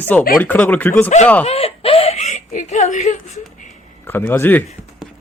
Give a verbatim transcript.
있어. 머리카락으로 긁어서 까. 가능하지? 가능하지?